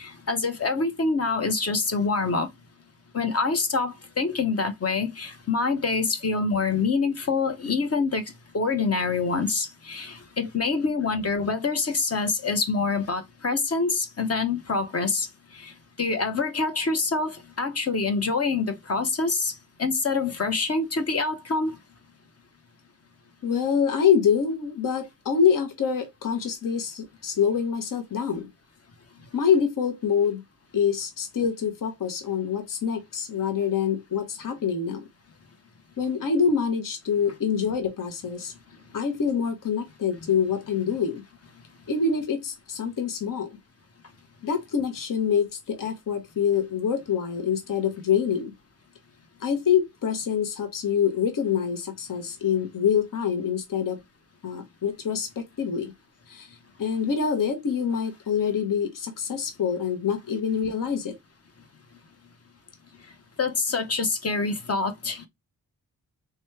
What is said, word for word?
as if everything now is just a warm up. When I stop thinking that way, my days feel more meaningful, even the ordinary ones. It made me wonder whether success is more about presence than progress. Do you ever catch yourself actually enjoying the process instead of rushing to the outcome? Well, I do, but only after consciously s- slowing myself down. My default mode is still to focus on what's next rather than what's happening now. When I do manage to enjoy the process, I feel more connected to what I'm doing, even if it's something small. That connection makes the effort feel worthwhile instead of draining. I think presence helps you recognize success in real time instead of uh, retrospectively. And without it, you might already be successful and not even realize it. That's such a scary thought.